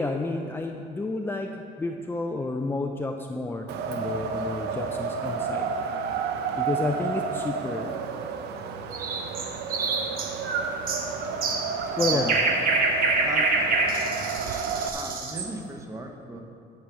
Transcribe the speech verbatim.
I mean, I do like virtual or remote jobs more than the, than the jobs on, on site because I think it's cheaper. What about you?